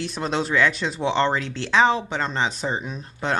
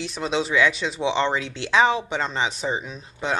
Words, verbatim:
Some of those reactions will already be out, but I'm not certain. But